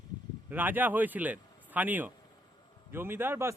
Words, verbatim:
রাজা হয়েছিলেন, স্থানীয় জমিদার বা